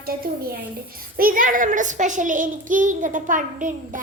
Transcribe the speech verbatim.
തുണിയായിട്ട്. അപ്പോൾ ഇതാണ് നമ്മുടെ സ്പെഷ്യൽ. എനിക്ക് ഇങ്ങനത്തെ പണ്ടുണ്ടായി